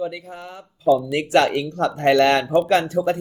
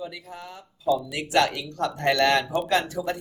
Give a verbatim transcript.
สวัสดีครับผมนิกจาก Ink Club Thailand พบกันทุกอาทิตย์